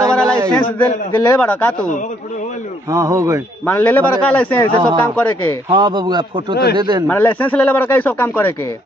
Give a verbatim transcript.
हमारा लाइसेंस दे ले बड़ा का तू? हां हो गई मान ले ले बड़ा का लाइसेंस सब काम करे के? हां बबुआ फोटो तो दे दे। मान लाइसेंस ले ले बड़ा का सब काम करे के?